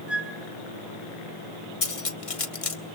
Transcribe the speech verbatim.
(no speech)